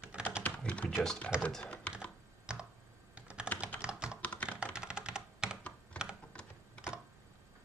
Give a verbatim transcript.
we could just add it.